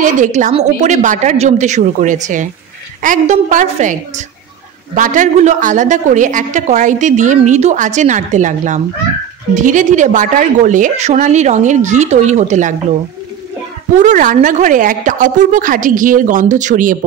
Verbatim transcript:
দেখলাম উপরে বাটার জমতে শুরু করেছে। একদম পারফেক্ট। বাটারগুলো আলাদা করে একটা কড়াইতে দিয়ে মৃদু আঁচে নাড়তে লাগলাম। ধীরে ধীরে বাটার গলে সোনালি রঙের ঘি তৈরি হতে লাগলো। পুরো রান্নাঘরে একটা অপূর্ব খাঁটি ঘিয়ের গন্ধ ছড়িয়ে পড়ল।